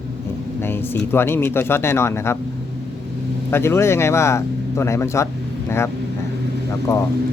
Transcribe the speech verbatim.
ในสี่ตัวนี้มีตัวช็อตแน่นอนนะครับเราจะรู้ได้ยังไงว่าตัวไหนมันช็อตนะครับแล้วก็